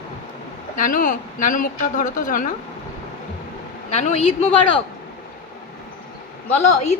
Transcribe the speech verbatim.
নানু নানু মুখটা ধরো তো ঝর্ণা। নানু ঈদ মোবারক বলো। ঈদ